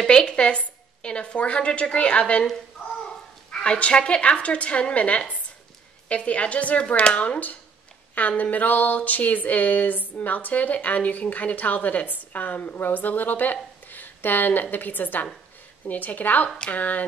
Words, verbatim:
I bake this in a four hundred degree oven. I check it after ten minutes. If the edges are browned and the middle cheese is melted and you can kind of tell that it's um, rose a little bit, then the pizza's done. Then you take it out and